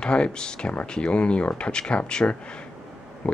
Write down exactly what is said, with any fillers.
types, camera key only or touch capture.